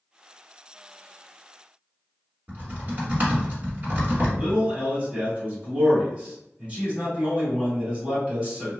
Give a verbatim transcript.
Little Ella's death was glorious, and she is not the only one that has left us so